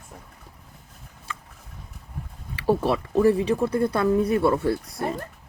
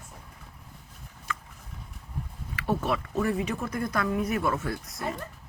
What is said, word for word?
ও god, ওরে video করতে গিয়ে তো আমি নিজেই বরফ ফেলতেছি।